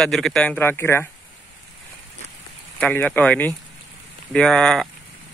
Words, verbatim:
Tajur kita yang terakhir ya. Kita lihat, oh ini dia